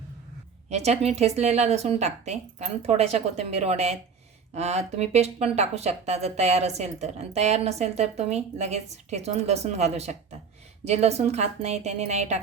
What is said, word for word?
याच्यात मी ठेचलेला लसूण टाकते, कारण थोड्याशा कोथिंबीर वड्या आहेत. तुम्ही पेस्ट पण टाकू शकता जर तयार असेल तर, आणि तयार नसेल तर तुम्ही लगेच ठेचून लसूण घालू शकता. जे लसूण खात नाही त्यांनी नाही टाक